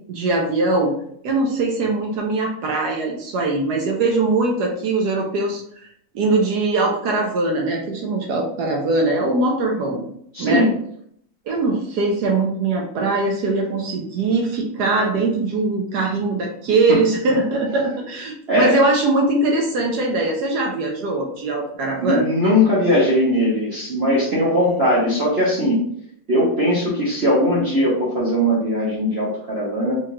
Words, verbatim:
De avião, eu não sei se é muito a minha praia isso aí, mas eu vejo muito aqui os europeus indo de autocaravana, né, aqui eles chamam de autocaravana, é o motorhome, né. Sim. Eu não sei se é muito minha praia, se eu ia conseguir ficar dentro de um carrinho daqueles, mas eu É. acho muito interessante a ideia. Você já viajou de autocaravana? Nunca viajei neles, mas tenho vontade. Só que assim, eu penso que se algum dia eu for fazer uma viagem de autocaravana